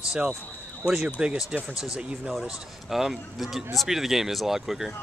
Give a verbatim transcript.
itself. What is your biggest differences that you've noticed? Um, the, the speed of the game is a lot quicker.